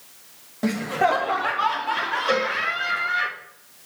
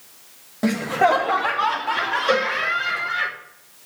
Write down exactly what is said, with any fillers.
(no speech)